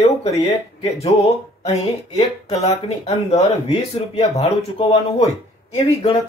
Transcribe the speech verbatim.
એવું કરીએ કે જો અહીં એક કલાકની અંદર વીસ રૂપિયા ભાડું ચૂકવવાનું હોય એવી ગણતરી